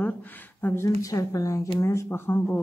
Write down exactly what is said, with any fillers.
Və bizim çərpələngimiz, baxın bu